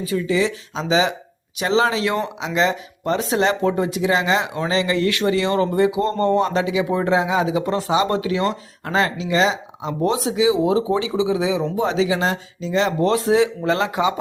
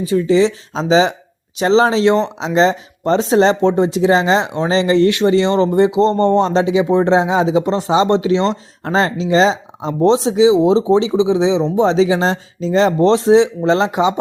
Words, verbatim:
சொல்லிட்டு அந்த செல்லானையும் அங்கே பர்ஸில் போட்டு வச்சுக்கிறாங்க. உடனே எங்கள் ஈஸ்வரியும் ரொம்பவே கோபமாகவும் அந்தாட்டுக்கே போயிடுறாங்க. அதுக்கப்புறம் சாபத்திரியும், ஆனால் நீங்கள் போஸுக்கு ஒரு கோடி கொடுக்குறது ரொம்ப அதிகம்ண்ணே, நீங்கள் போஸு உங்களெல்லாம் காப்பா